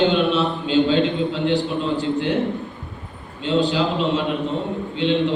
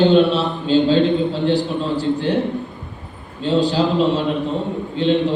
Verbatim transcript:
మేము బయటకు పని చేసుకుంటాం అని చెప్తే మేము షాపులో మాట్లాడతాం వీళ్ళని